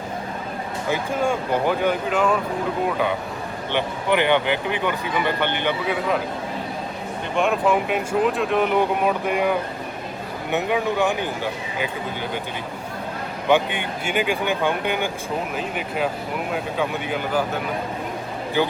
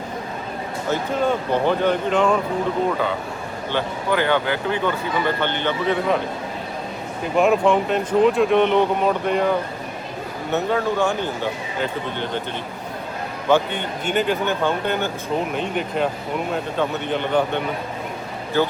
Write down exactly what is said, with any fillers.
ਇੱਥੇ ਤਾਂ ਬਹੁਤ ਜ਼ਿਆਦਾ ਭੀੜ ਆ। ਹੁਣ ਫੂਡ ਕੋਰਟ ਆ, ਲੈ ਭਰਿਆ ਪਿਆ, ਇੱਕ ਵੀ ਕੁਰਸੀ ਬੰਦਾ ਖਾਲੀ ਲੱਭ ਕੇ ਦਿਖਾ ਦੇ। ਅਤੇ ਬਾਹਰ ਫਾਊਂਟੇਨ ਸ਼ੋਅ 'ਚ ਜਦੋਂ ਲੋਕ ਮੁੜਦੇ ਆ, ਲੰਘਣ ਨੂੰ ਰਾਹ ਨਹੀਂ ਹੁੰਦਾ ਇੱਕ ਦੂਜੇ ਵਿੱਚ ਦੀ। ਬਾਕੀ ਜਿਹਨੇ ਕਿਸੇ ਨੇ ਫਾਊਂਟੇਨ ਸ਼ੋਅ ਨਹੀਂ ਦੇਖਿਆ, ਉਹਨੂੰ ਮੈਂ ਇੱਕ ਕੰਮ ਦੀ ਗੱਲ ਦੱਸ ਦਿੰਦਾ। ਜੋ